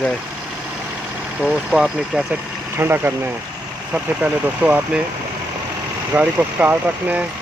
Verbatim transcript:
जाए तो उसको आपने कैसे ठंडा करना है। सबसे पहले दोस्तों आपने गाड़ी को स्टार्ट रखना है।